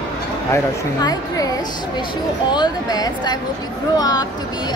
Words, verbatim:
Hi Rashmi. Hi Krish. Wish you all the best. I hope you grow up to be